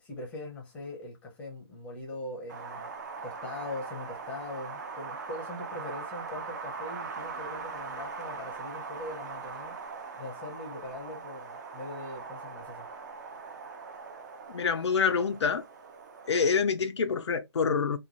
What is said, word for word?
Si prefieres, no sé, el café molido en tostado, semi tostado. ¿Cuáles son tus preferencias en cuanto al café y qué me podrías recomendar como para salir un poco de la monotonía de hacerlo y prepararlo por medio de cosas más así? Mira, muy buena pregunta. Eh, he de admitir que por, por